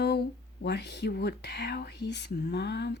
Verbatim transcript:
know what he would tell his mom